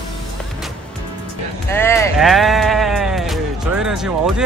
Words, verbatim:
에이, 에이 저희는 지금 어디에